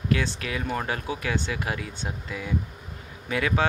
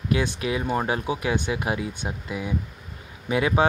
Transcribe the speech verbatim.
के scale model को कैसे ख़रीद सकते हैं। मेरे पास